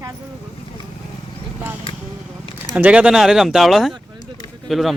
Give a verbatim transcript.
જગ્યા તને હારે રમતા આવડે છે પેલું રમ